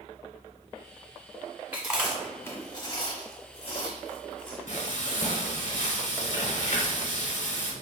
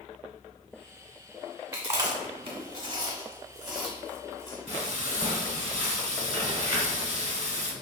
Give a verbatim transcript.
(no speech)